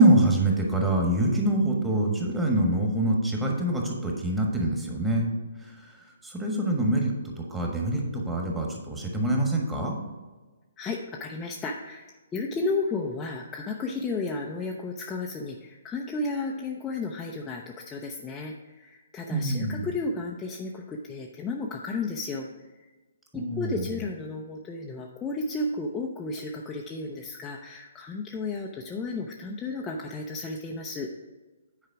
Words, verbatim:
を始めてから有機農法と従来の農法の違いっていうのがちょっと気になってるんですよね。それぞれのメリットとかデメリットがあればちょっと教えてもらえませんか？はい、わかりました。有機農法は化学肥料や農薬を使わずに環境や健康への配慮が特徴ですね。たうだ収穫ん。量が安定しにくくて手間もかかるんですよ。お一方で従来のー。農法というのは効率よく多く収穫できるんですが、環境や土壌への負担というのが課題とされています。